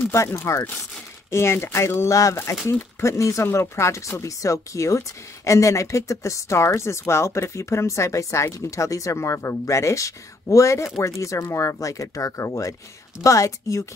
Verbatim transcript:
button hearts. And I love, I think putting these on little projects will be so cute. And then I picked up the stars as well. But if you put them side by side, you can tell these are more of a reddish wood, where these are more of like a darker wood. But you